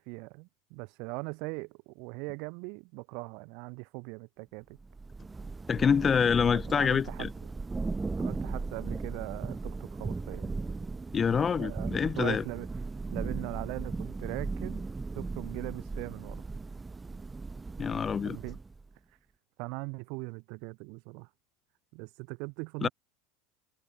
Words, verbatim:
فيها. بس لو انا سايق وهي جنبي بكرهها، انا عندي فوبيا من التكاتك. لكن انت لما جبتها عملت عجبتك حد يعني؟ عملت حادثة قبل كده، توك توك خبط فيا. يا راجل آه، ده كنت امتى واقف ده؟ لاب- لابلنا العلانة، كنت راكب توك توك جه لابس فيا من ورا. يا نهار كان ابيض. في فانا عندي فوبيا من التكاتك بصراحة. بس التكاتك لا،